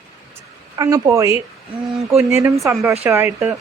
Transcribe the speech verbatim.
അങ്ങ് പോയി. കുഞ്ഞിനും സന്തോഷമായിട്ട്